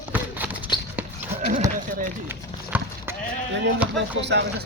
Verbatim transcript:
Si Reggie. Yan yung nag-post sa akin sa